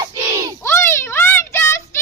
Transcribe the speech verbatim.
Justice! We want justice!